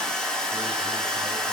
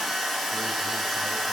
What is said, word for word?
(no speech)